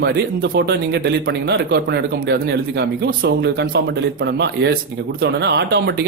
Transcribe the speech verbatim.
மாதிரி இந்த போட்டோ நீங்க டெலிட் பண்ணீங்கன்னா ரெக்கவர் பண்ணி எடுக்க முடியாதுன்னு எழுதி காமிக்கும். சோ உங்களுக்கு கன்ஃபார்மா டெலிட் பண்ணணுமா? எஸ் நீங்க கொடுத்த உடனே ஆட்டோமேட்டிக்கா